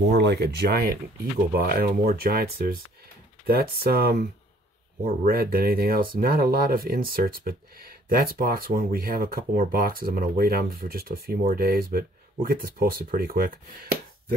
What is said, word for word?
more like a giant eagle bot. I don't know, more giants. There's that's um more red than anything else. Not a lot of inserts, but that's box one. We have a couple more boxes. I'm going to wait on them for just a few more days, but we'll get this posted pretty quick.